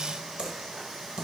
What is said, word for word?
(no speech)